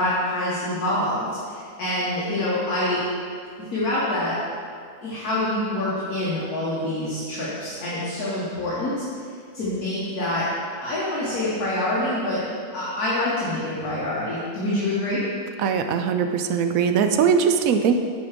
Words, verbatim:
has evolved. And, you know, I throughout that, how do you work in all of these trips? And it's so important to make that, I don't want to say a priority, but I, I like to make it a priority. Would you agree? I one hundred percent agree. And that's so interesting. Thank